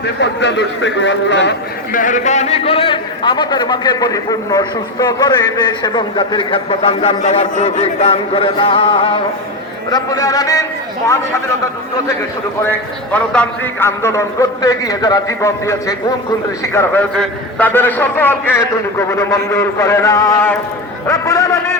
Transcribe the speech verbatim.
মেহরবানি করে আমাদের মাকে পরিপূর্ণ সুস্থ করে দেশ এবং জাতির খেদমত আঞ্জাম দেওয়ার তৌফিক দান করে দাও। রব্বুল আলামিন মহান স্বাধীনতা যুদ্ধ থেকে শুরু করে গণতান্ত্রিক আন্দোলন করতে গিয়ে যারা জীবন দিয়েছে, গুম খুনের শিকার হয়েছে, তাদের সকলকে তুমি কবুল মঞ্জুর করে নাও। রব্বুল আলামিন